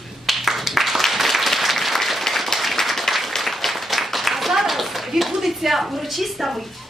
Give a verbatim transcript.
А зараз відбудеться урочиста мить.